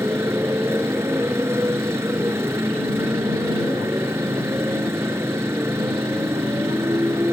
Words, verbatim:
(no speech)